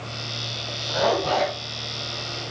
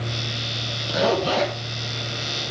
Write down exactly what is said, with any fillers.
(no speech)